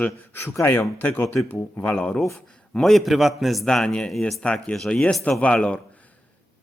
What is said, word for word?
szukają tego typu walorów. Moje prywatne zdanie jest takie, że jest to walor